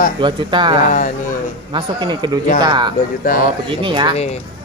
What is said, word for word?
dua juta. Ya, nih. Masuk ini ke dua juta. Ya, dua juta. Oh, begini ya. Ini.